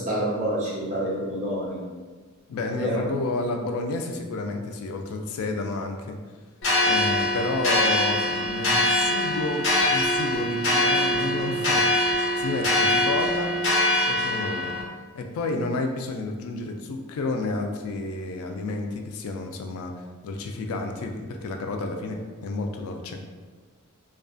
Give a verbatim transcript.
stare un po' alla civiltà dei pomodori. Beh, nel Vero? ragù alla bolognese sicuramente sì, oltre al sedano anche. Eh, però un sugo, un sugo di pomodoro si mette cipolla e pomodoro. E poi non hai bisogno di aggiungere zucchero né altri alimenti che siano, insomma, dolcificanti, perché la carota alla fine è molto dolce.